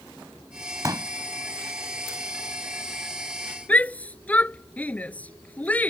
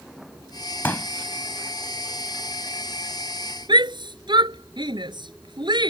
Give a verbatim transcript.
Mister Penis, please.